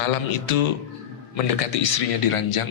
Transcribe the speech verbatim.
Malam itu mendekati istrinya di ranjang.